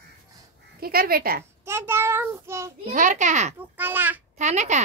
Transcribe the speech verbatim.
की कर बेटा घर कहाँ थाना कहाँ।